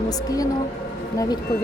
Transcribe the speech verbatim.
Скину, навіть